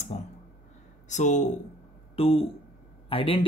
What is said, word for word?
form. So to identify